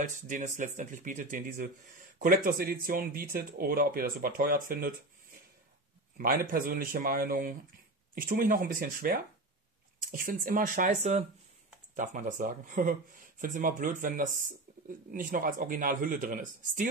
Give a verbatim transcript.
den es letztendlich bietet, den diese Collectors Edition bietet, oder ob ihr das überteuert findet. Meine persönliche Meinung, ich tue mich noch ein bisschen schwer. Ich finde es immer scheiße, darf man das sagen? Ich finde es immer blöd, wenn das nicht noch als Originalhülle drin ist. Steel